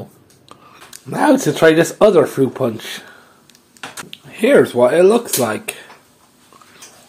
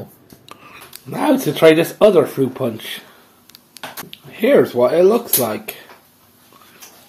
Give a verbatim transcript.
Now to try this other fruit punch. Here's what it looks like.